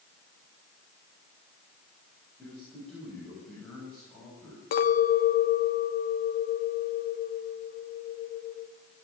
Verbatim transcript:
It is the duty of the earnest author